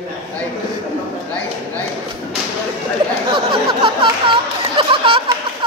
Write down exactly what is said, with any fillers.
Right, right, right.